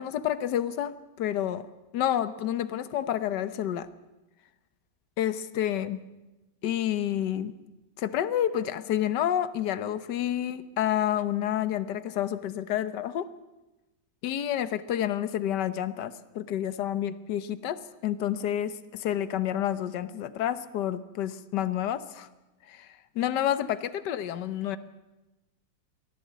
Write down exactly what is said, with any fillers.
No sé para qué se usa, pero no, pues donde pones como para cargar el celular. Este, y se prende y pues ya se llenó y ya luego fui a una llantera que estaba súper cerca del trabajo y en efecto ya no le servían las llantas porque ya estaban bien viejitas, entonces se le cambiaron las dos llantas de atrás por pues más nuevas, no nuevas de paquete, pero digamos nuevas.